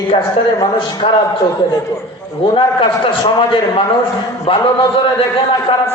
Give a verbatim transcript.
কাজটারে মানুষ খারাপ চোখে দেখে, গুনার কাজটা সমাজের মানুষ ভালো নজরে দেখে না, খারাপ